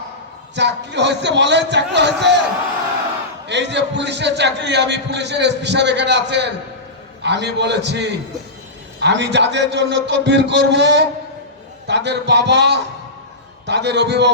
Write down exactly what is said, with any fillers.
চাকরি হয়েছে বলেন, চাকরি হয়েছে। এই যে পুলিশের চাকরি, আমি পুলিশের এসপি সাহেব এখানে আছেন, আমি বলেছি আমি যাদের জন্য তদবির করব তাদের বাবা, তাদের অভিভাবক